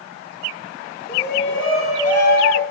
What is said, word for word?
(no speech)